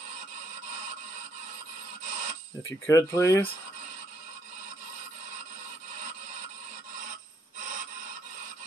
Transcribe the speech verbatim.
If you could, please.